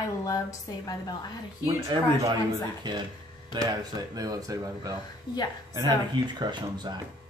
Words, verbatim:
I loved Saved by the Bell. I had a huge when crush on Zach. When everybody was a kid, they had to say they loved Saved by the Bell. Yeah. And so, had a huge crush on Zach.